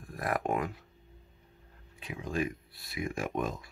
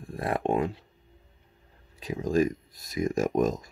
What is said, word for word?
And that one, can't really see it that well.